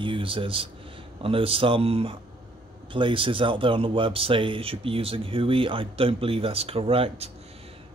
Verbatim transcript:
uses. I know some places out there on the web say it should be using H U I. I don't believe that's correct.